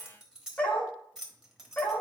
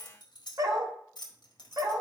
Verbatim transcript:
(no speech)